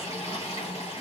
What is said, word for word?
(no speech)